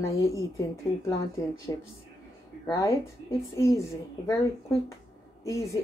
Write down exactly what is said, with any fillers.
and you're eating three plantain chips, right? It's easy, very quick, easy